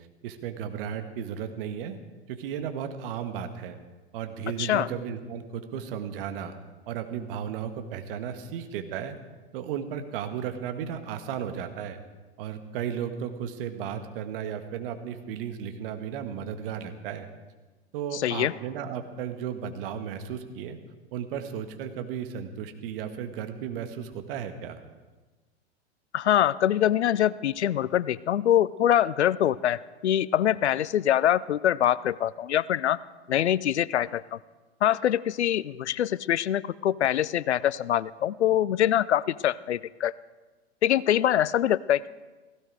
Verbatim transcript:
इसमें घबराहट की ज़रूरत नहीं है, क्योंकि ये ना बहुत आम बात है। और अच्छा। धीरे-धीरे जब इंसान खुद को समझाना और अपनी भावनाओं को पहचानना सीख लेता है, तो उन पर काबू रखना भी ना आसान हो जाता है। और कई लोग तो खुद से बात करना या फिर ना अपनी फीलिंग्स लिखना भी ना मददगार लगता है। तो सही है। आपने ना अब तक जो बदलाव महसूस किए, उन पर सोचकर कभी संतुष्टि या फिर गर्व भी महसूस होता है क्या? हाँ, कभी-कभी ना जब पीछे मुड़कर देखता हूँ तो थोड़ा गर्व तो होता है कि अब मैं पहले से ज़्यादा खुलकर बात कर पाता हूँ या फिर ना नई-नई चीज़ें ट्राई करता हूँ। खासकर जब किसी मुश्किल सिचुएशन में खुद को पहले से बेहतर सँभाल लेता हूँ, तो मुझे ना काफ़ी अच्छा लगता है ये देखकर। लेकिन कई बार ऐसा भी लगता है